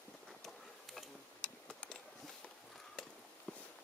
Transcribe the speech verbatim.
(no speech)